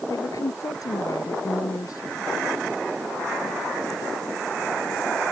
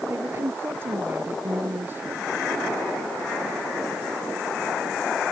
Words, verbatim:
They were consulting about it and